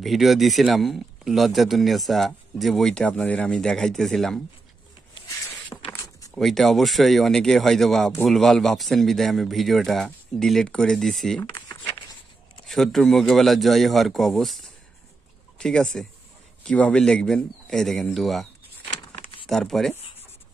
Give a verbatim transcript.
Video দিছিলাম লজ্জাতুন্নেসা যে বইটা আপনাদের আমি দেখাইতেছিলাম, ওইটা অবশ্যই অনেকে হয়তোবা ভুলভাল ভাবছেন বিদায় আমি ভিডিওটা ডিলিট করে দিছি। শত্রুর মোকাবেলা জয় হওয়ার কবচ, ঠিক আছে? কিভাবে লিখবেন এই দেখেন দোয়া, তারপরে